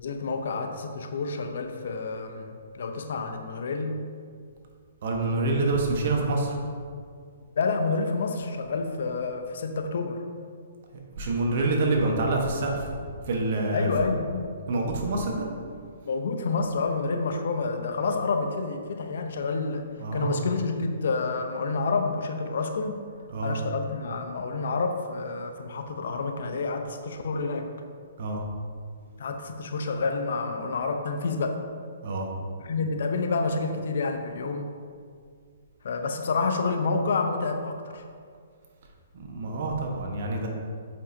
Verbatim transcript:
نزلت موقع، قعدت ست شهور شغال في، لو تسمع عن المونوريل. اه المونوريل ده بس مش هنا في مصر؟ لا لا مونوريل في مصر، شغال في في ستة اكتوبر. مش المونوريل ده اللي بيبقى متعلق في السقف في ال ايوه ايوه موجود في مصر ده؟ موجود في مصر اه. المونوريل مشروع ده خلاص قرب يتفتح يعني، شغال آه. كانوا ماسكين شركه مقاولين عرب وشركه اوراسكوم. آه. انا اشتغلت مع مقاولين عرب في محطه الاهرام الكنديه، قعدت ست شهور هناك. اه قعدت ست شهور شغال مع مقاولين عرب تنفيذ بقى. اه كانت بتقابلني بقى مشاكل كتير يعني في اليوم، فبس بصراحه شغل الموقع متعب اكتر. ما اه طبعا يعني ده